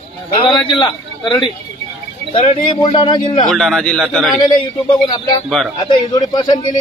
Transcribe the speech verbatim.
बुलढाणा जिल्हा तरडी तरडी बुलढाणा जिल्हा बुलढाणा जिल्हा तरडी आलेले युट्यूब बघून आपल्या बरं आता ही जोडी पसंत केली